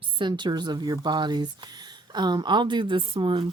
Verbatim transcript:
centers of your bodies. Um, I'll do this one